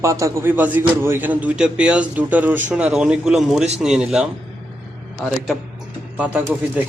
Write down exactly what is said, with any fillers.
পাতাকপি ভাজি করবো। এখানে দুইটা পেঁয়াজ, দুটা রসুন আর অনেকগুলো মরিচ নিয়ে নিলাম। আর একটা পাতাকপি